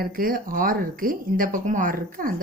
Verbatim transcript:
இருக்குது, ஆறு இருக்குது, இந்த பக்கமும் ஆறு இருக்குது, அந்த